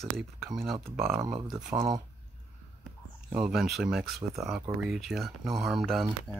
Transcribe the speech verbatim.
coming out the bottom of the funnel. It'll eventually mix with the Aqua Regia. No harm done.